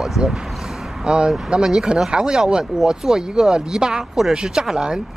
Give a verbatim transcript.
果子。呃，那么你可能还会要问，我做一个篱笆或者是栅栏